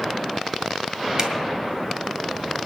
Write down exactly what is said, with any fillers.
(no speech)